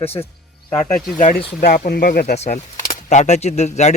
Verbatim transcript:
तसेच ताटाची जाडीसुद्धा आपण बघत असाल, ताटाची जाडी